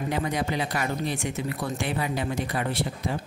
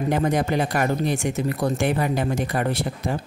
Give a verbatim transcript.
भांड्यामध्ये आपल्याला काढून घ्यायचं आहे. तुम्ही कोणत्याही भांड्यामध्ये काढू शकता.